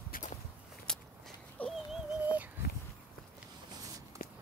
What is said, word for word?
(no speech)